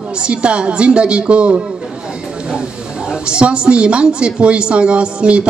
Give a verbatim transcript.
सीता जिन्दगीको स्वास्नी मान्छे पोइसँग स्मिता